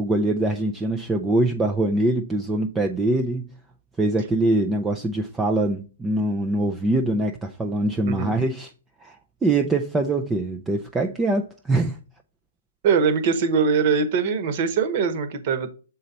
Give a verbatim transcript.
O goleiro da Argentina chegou, esbarrou nele, pisou no pé dele, fez aquele negócio de fala no, no ouvido, né, que tá falando Uhum. demais. E teve que fazer o quê? Teve que ficar quieto. Eu lembro que esse goleiro aí teve, não sei se é o mesmo que teve